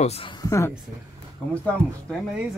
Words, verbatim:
Sí, sí. ¿Cómo estamos? Usted me dice.